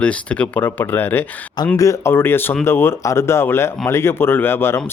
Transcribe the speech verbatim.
பிரதேசத்துக்கு புறப்படுறாரு. அங்கு அவருடைய சொந்த ஊர் அர்தாவில் மளிகை பொருள் வியாபாரம்